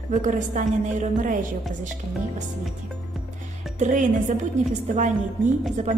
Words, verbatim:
використання нейромережі у позашкільній освіті. Три незабутні фестивальні дні